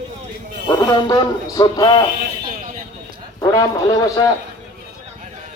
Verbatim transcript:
অভিনন্দন, শ্রদ্ধা, প্রণাম, ভালোবাসা